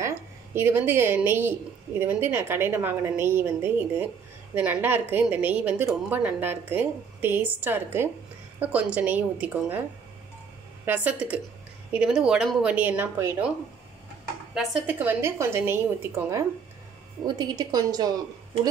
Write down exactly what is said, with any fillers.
இது வந்து நெய், இது வந்து நான் கடையில் வாங்கின நெய் வந்து இது இது நல்லா இருக்குது. இந்த நெய் வந்து ரொம்ப நல்லா இருக்குது, டேஸ்ட்டாக இருக்குது. கொஞ்சம் நெய் ஊற்றிக்கோங்க ரசத்துக்கு. இது வந்து உடம்பு வலி எல்லாம் போயிடும். ரசத்துக்கு வந்து கொஞ்சம் நெய் ஊற்றிக்கோங்க. ஊற்றிக்கிட்டு கொஞ்சம்